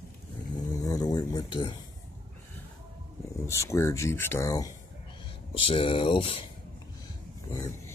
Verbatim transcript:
I went with the uh, square Jeep style myself. But